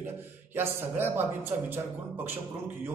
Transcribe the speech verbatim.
या सगळ्या बाबींचा विचार करून पक्षप्रमुख